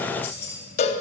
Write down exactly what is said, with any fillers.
(no speech)